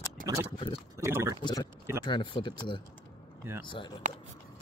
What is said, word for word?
I'm trying to flip it to the yeah. side.